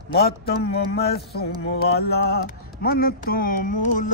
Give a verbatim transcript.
मातम मासूम वाला मन तू मूल